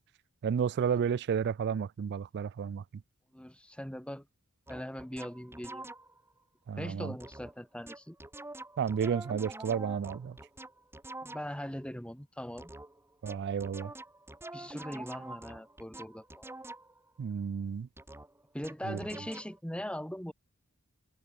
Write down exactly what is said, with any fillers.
Ben de o sırada böyle şeylere falan bakayım, balıklara falan bakayım. Olur. Sen de bak. Ben hemen bir alayım geleyim. Beş Tamam. dolarmış zaten tanesi. Tamam veriyorum sana beş dolar bana da al. Ben hallederim onu. Tamam. Aa, eyvallah. Bir sürü de yılan var ha koridorda. Hmm. Biletler direkt şey şeklinde ya aldım bu.